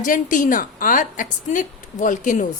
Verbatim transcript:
Argentina are extinct volcanoes.